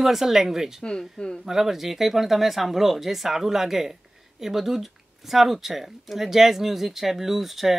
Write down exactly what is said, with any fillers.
Universal language, બરાબર? જે કંઈ પણ તમે સાંભળો જે સારું લાગે એ બધું જ સારું જ છે. એટલે જેઝ મ્યુઝિક છે, બ્લૂઝ છે,